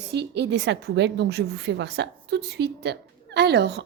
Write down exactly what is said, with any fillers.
et des sacs poubelles. Donc je vous fais voir ça tout de suite. Alors